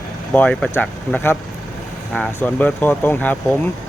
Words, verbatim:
บอยประจักษ์นะครับอ่าส่วนเบอร์โทรตรงหาผม